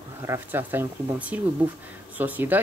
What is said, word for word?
гравця останнім клубом Сільви був Сосєдад.